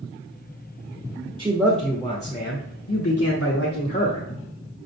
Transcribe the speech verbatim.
She loved you once, ma'am. You began by liking her.